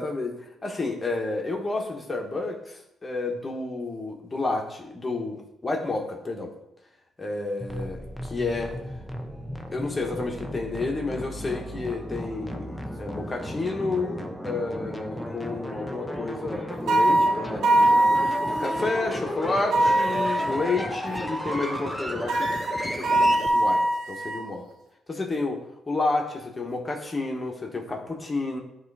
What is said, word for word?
Assim, é, eu gosto de Starbucks é, do, do latte, do White Mocha, perdão. É, que é, eu não sei exatamente o que tem nele, mas eu sei que tem é, mocatino, é, com alguma coisa com leite, né? Café, chocolate, leite e tem mais alguma coisa lá que é white, então seria o mocha. Então você tem o, o latte, você tem o mocatino, você tem o cappuccino.